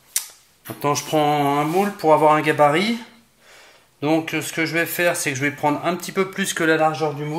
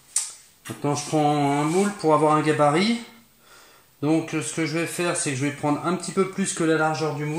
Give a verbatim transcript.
Maintenant je prends un moule pour avoir un gabarit. Donc ce que je vais faire, c'est que je vais prendre un petit peu plus que la largeur du moule.